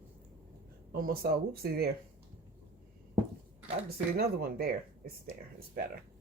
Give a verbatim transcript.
Almost saw whoopsie there. I just see another one there. It's there. It's better.